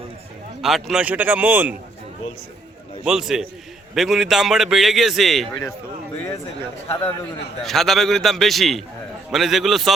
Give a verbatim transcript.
আট নয়শো টাকা মন বলছে। বেগুনির দাম বড় বেড়ে গিয়েছে, সাদা বেগুনির দাম বেশি, মানে যেগুলো